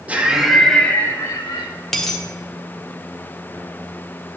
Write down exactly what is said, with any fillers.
(no speech)